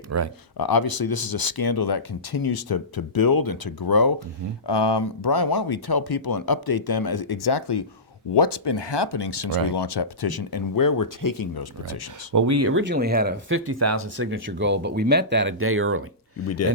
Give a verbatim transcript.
Right. Uh, obviously, this is a scandal that continues to, to build and to grow. Mm-hmm. um, Brian, why don't we tell people and update them as exactly what's been happening since right. we launched that petition and where we're taking those petitions? Right. Well, we originally had a fifty thousand signature goal, but we met that a day early. We did. And